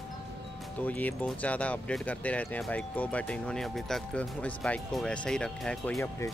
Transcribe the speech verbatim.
तो ये बहुत ज़्यादा अपडेट करते रहते हैं बाइक को, बट इन्होंने अभी तक इस बाइक को वैसा ही रखा है, कोई अपडेट